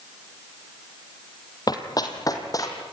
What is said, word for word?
(no speech)